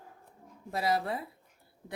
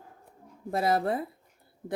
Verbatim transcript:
बराबर